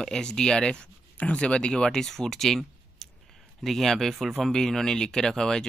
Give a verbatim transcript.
S D R F. उसके बाद देखिए व्हाट इज़ फूड चेन, देखिए यहाँ पे फुल फॉर्म भी इन्होंने लिख के रखा हुआ है।